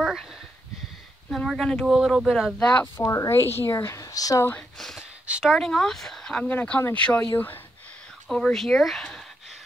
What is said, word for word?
Then we're gonna do a little bit of that fort right here. So starting off, I'm gonna come and show you over here